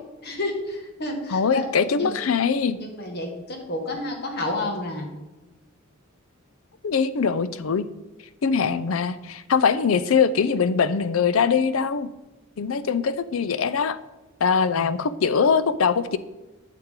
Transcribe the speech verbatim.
Thôi kể trước mắt nhưng hay. nhưng mà vậy kết cuộc có có hậu không nè? Nhiên rồi trời. Phim Hàn mà. Không phải như ngày xưa kiểu như bệnh bệnh là người ra đi đâu. Thì nói chung kết thúc vui vẻ đó. À, làm khúc giữa khúc đầu khúc giữa